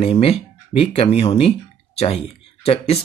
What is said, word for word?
में भी कमी होनी चाहिए। जब इस